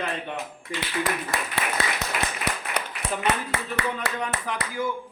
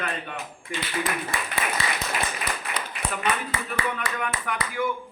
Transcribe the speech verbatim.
जाएगा। सम्मानित बुजुर्गों, नौजवान साथियों,